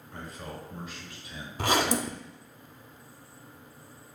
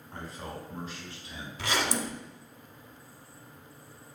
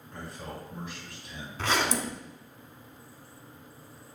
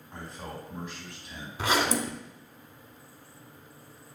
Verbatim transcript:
I felt Mercer's ten.